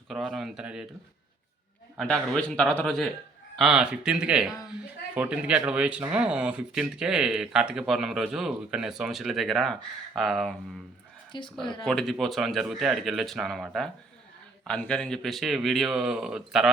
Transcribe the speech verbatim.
శుక్రవారం ఎంతనే డేటు అంటే అక్కడ పోయించిన తర్వాత రోజే ఫిఫ్టీన్త్కే ఫోర్టీన్త్కి అక్కడ పోయి వచ్చినాము. ఫిఫ్టీన్త్కే కార్తీక పౌర్ణమి రోజు ఇక్కడ సోమశిల దగ్గర కోటి దీపోత్సవం జరిగితే అక్కడికి వెళ్ళి వచ్చినాం అనమాట. అందుకని చెప్పేసి వీడియో తర్వాత